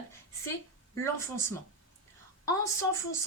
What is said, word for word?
c'est l'enfoncement. En s'enfonçant